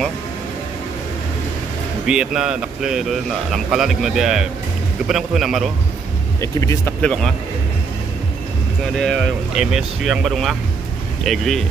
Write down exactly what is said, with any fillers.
Vietna nakle ro na namkala nik na dia gebenang ko to namaro activities takle bang ah. Ada M S yang baru ngah, agree